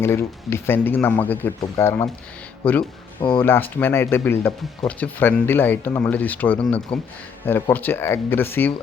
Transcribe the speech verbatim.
ഒരു ഡിഫെൻഡിങ് നമുക്ക് കിട്ടും. കാരണം ഒരു ലാസ്റ്റ് മാൻ ആയിട്ട് ബിൽഡപ്പ് കുറച്ച് ഫ്രണ്ടിലായിട്ട് നമ്മൾ ഡിസ്ട്രോയറും നിൽക്കും. കുറച്ച് അഗ്രസീവ്